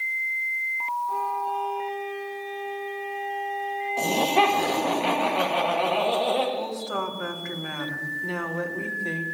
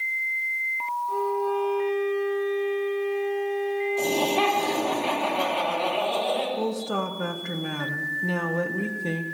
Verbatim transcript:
Full stop after matter. Now let me think.